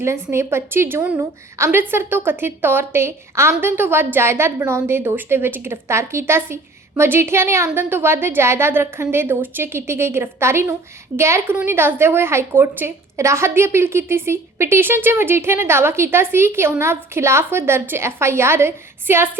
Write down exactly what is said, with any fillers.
Vigilance ਨੇ ਪੱਚੀ ਜੂਨ ਨੂੰ ਅੰਮ੍ਰਿਤਸਰ ਤੋਂ ਕਥਿਤ ਤੌਰ ਤੇ ਆਮਦਨ ਤੋਂ ਵੱਧ ਜਾਇਦਾਦ ਬਣਾਉਣ ਦੇ ਦੋਸ਼ ਦੇ ਵਿੱਚ ਗ੍ਰਿਫਤਾਰ ਕੀਤਾ ਸੀ। ਮਜੀਠੀਆ ਨੇ ਆਮਦਨ ਤੋਂ ਵੱਧ ਜਾਇਦਾਦ ਰੱਖਣ ਦੇ ਦੋਸ਼ 'ਚ ਕੀਤੀ ਗਈ ਗ੍ਰਿਫਤਾਰੀ ਨੂੰ ਗੈਰ ਕਾਨੂੰਨੀ ਦੱਸਦੇ ਹੋਏ ਹਾਈ ਕੋਰਟ 'ਚ ਰਾਹਤ ਦੀ ਅਪੀਲ ਕੀਤੀ ਸੀ। ਪਟੀਸ਼ਨ 'ਚ ਮਜੀਠੀਆ ਨੇ ਦਾਅਵਾ ਕੀਤਾ ਸੀ ਕਿ ਉਹਨਾਂ ਖਿਲਾਫ ਦਰਜ ਐਫ ਆਈ ਆਰ ਸਿਆਸੀ